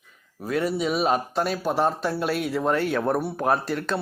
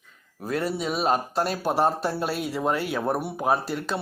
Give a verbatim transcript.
விருந்தில் அத்தனை பதார்த்தங்களை இதுவரை எவரும் பார்த்திருக்க